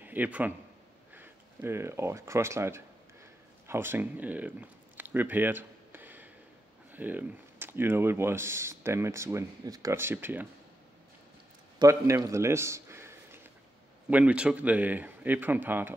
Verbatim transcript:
apron uh, or crosslight housing uh, repaired. Um, you know, it was damaged when it got shipped here. But nevertheless, when we took the apron part